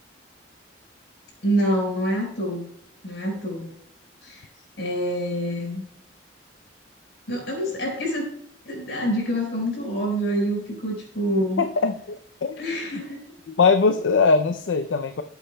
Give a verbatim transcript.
Não, não é à toa. Não é à toa. É... Não, eu não sei, é porque você... a dica vai ficar muito óbvia, aí eu fico tipo. Mas você. É, não sei também.